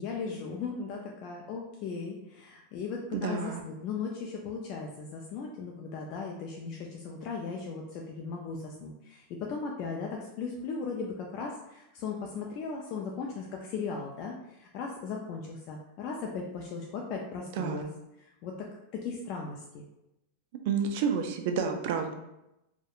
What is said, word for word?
Я лежу, да, такая, окей. И вот пытаюсь Да, заснуть. Но ночью еще получается заснуть, ну, когда, да, это еще не шесть часов утра, я еще вот все-таки могу заснуть. И потом опять, да, так сплю-сплю, вроде бы как раз сон посмотрела, сон закончился, как сериал, да, раз закончился, раз опять по щелчку, опять да. проснулась. Вот так, такие странности. Ничего себе, да, правда.